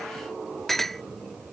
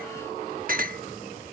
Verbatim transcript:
(no speech)